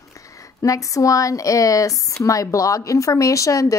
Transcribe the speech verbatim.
Next one is my blog information.